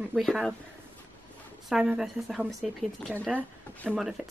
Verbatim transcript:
We have Simon versus the Homo sapiens agenda and what if it's